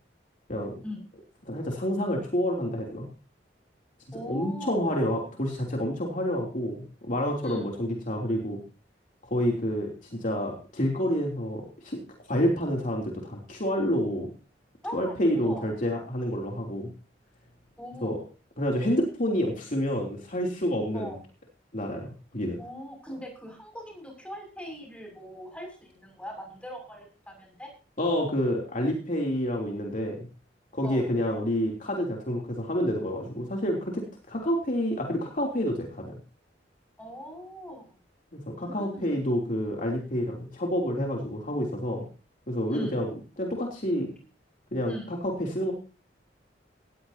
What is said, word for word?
그냥 응. 살짝 상상을 초월한다 해야 되나? 진짜 엄청 오. 화려하, 도시 자체가 엄청 화려하고 말한 것처럼 뭐 응. 전기차 그리고 거의 그 진짜 길거리에서 시- 과일 파는 사람들도 다 큐알로 어, 큐알페이로 우와. 결제하는 걸로 하고 오. 그래서 그래가지고 핸드폰이 없으면 살 수가 없는 어. 나라야 거기는. 오. 근데 그 한국인도 큐알페이를 뭐 할 수 있는 거야? 만들어 가면 돼? 어 그 알리페이라고 있는데 거기에 어. 그냥 우리 카드 그냥 등록해서 하면 되는 거여가지고 사실 그렇게 카카오페이 아 그리고 카카오페이도 돼 가능. 오. 그래서 음. 카카오페이도 그 알리페이랑 협업을 해가지고 하고 있어서 그래서 우리는 응. 그냥 그냥 똑같이 그냥 응. 카카오페이 쓰는 거.